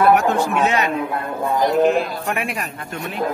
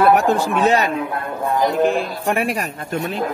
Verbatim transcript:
empat puluh sembilan. Iki kontene Kang, adol meneh.